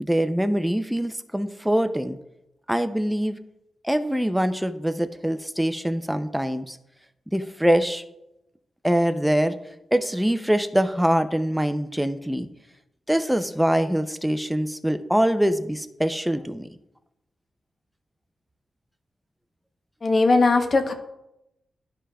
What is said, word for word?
Their memory feels comforting. I believe everyone should visit hill station sometimes. The fresh air there, it's refreshed the heart and mind gently. This is why hill stations will always be special to me. And even after